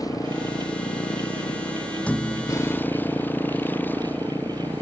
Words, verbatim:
(no speech)